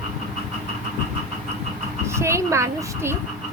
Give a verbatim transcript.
সেই মানুষটি